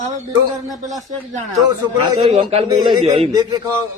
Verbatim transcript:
હવે બિલ્ડરને પેલા શેઠ જાણે તો છોકરો દેખ રેખાવ